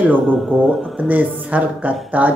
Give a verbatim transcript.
लोगों को अपने सर का ताज